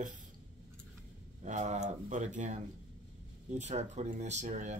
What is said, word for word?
Uh, but again, you try putting this area